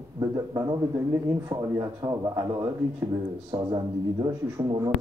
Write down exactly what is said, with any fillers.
بنا به دلیل این فعالیت‌ها و علاقه‌ای که به سازندگی داشت ایشون عنوان